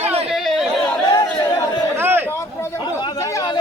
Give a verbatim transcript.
చేయాలి.